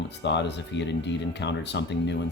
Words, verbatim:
thought as if he had indeed encountered something new and